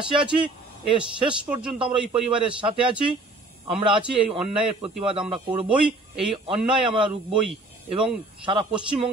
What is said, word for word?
পাশে আছি, এর শেষ পর্যন্ত আমরা এই পরিবারের সাথে আছি। আমরা আছি, এই অন্যায়ের প্রতিবাদ আমরা করবই, এই অন্যায় আমরা রুখবই এবং সারা পশ্চিমবঙ্গ